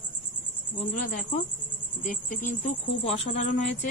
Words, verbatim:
বন্ধুরা দেখো, দেখতে কিন্তু খুব অসাধারণ হয়েছে।